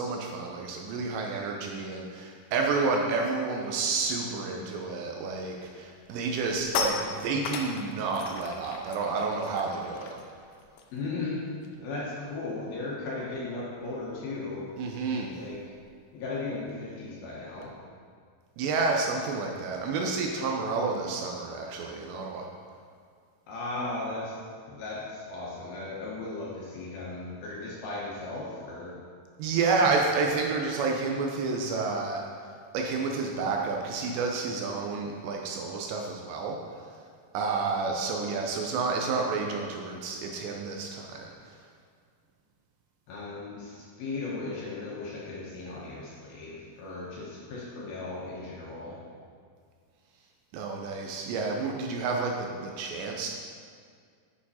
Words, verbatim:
so much fun. Like I said, really high energy, and everyone, everyone was super into it. Like they just, like, they do not let up. I don't, I don't know how they do it. Mm, that's cool. They're kind of getting up older too. Mm-hmm. Like, you gotta be in your fifties by now. Yeah, something like that. I'm gonna see Tom Morello this summer, actually, in Ottawa. Ah, that's that's awesome. I, I would love to see him, or just by himself, or. Yeah, I, I think we're just like him with his, uh, like him with his backup, because he does his own like solo stuff as well. Uh, so yeah, so it's not it's not Rage on tour. It's it's him this time. Um, speed of which, I really wish I could have seen Audioslave, or just Chris Cornell in general. Oh, nice. Yeah. Did you have like the, the chance